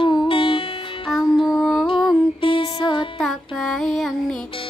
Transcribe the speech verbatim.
amung bisa tak bayang nih